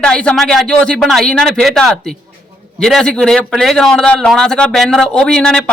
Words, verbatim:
ਢਾਈ ਸਮਾਂਗੇ ਅੱਜ ਉਹ ਅਸੀਂ ਬਣਾਈ ਇਹਨਾਂ ਨੇ ਫੇਰ ਢਾਹ ਦਿੱਤੀ। ਜਿਹੜੇ ਅਸੀਂ ਪਲੇ ਗਰਾਊਂਡ ਦਾ ਲਾਉਣਾ ਸੀਗਾ ਬੈਨਰ ਉਹ ਵੀ ਇਹਨਾਂ ਨੇ